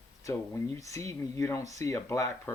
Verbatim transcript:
So when you see me, you don't see a black person.